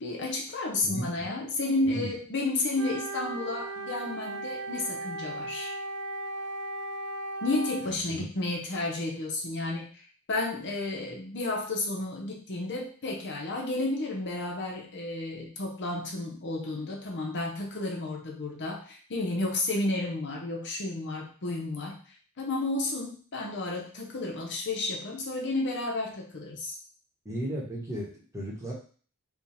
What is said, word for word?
Bir açıklar Hı mısın hı. bana ya? Senin, eee, benim seninle İstanbul'a gelmemde ne sakınca var? Niye tek başına gitmeyi tercih ediyorsun? Yani, ben, eee, bir hafta sonu gittiğinde pekâlâ gelebilirim beraber, eee, toplantın olduğunda. Tamam, ben takılırım orada burada. Ne bileyim, yok seminerim var, yok şuyum var, buyum var. Tamam, olsun. Ben de o arada takılırım, alışveriş yaparım. Sonra gene beraber takılırız. İyi de peki çocuklar?